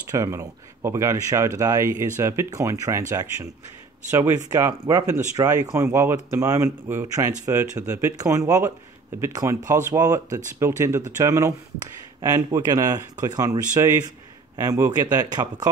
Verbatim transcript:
terminal. What we're going to show today is a Bitcoin transaction. So we've got, we're up in the Australia Coin wallet at the moment. We'll transfer to the Bitcoin wallet, the Bitcoin P O S wallet that's built into the terminal, and we're going to click on receive, and we'll get that cup of coffee.